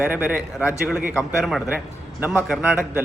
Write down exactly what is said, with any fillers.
ಬೇರೆ ಬೇರೆ ರಾಜ್ಯಗಳಿಗೆ ಕಂಪೇರ್ ಮಾಡಿದ್ರೆ ನಮ್ಮ ಕರ್ನಾಟಕದಲ್ಲಿ